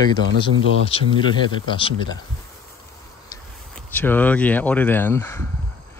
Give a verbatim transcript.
여기도 어느 정도 정리를 해야 될 것 같습니다. 저기에 오래된